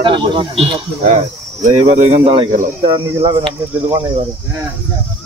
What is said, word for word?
হ্যাঁ এবার এখানে দাঁড়াই গেল নিজে লাগান আপনি দোকানে এবারে